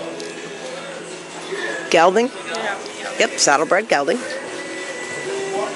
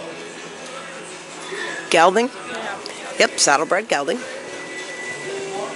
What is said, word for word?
Gelding? Yep, saddlebred gelding.